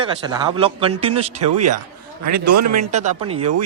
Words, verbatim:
कशाला, हा blog continuous ठेवूया आणि दोन मिनिटात आपण येऊ